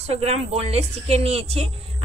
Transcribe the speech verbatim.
একশো গ্রাম boneless chicken নিয়েছি।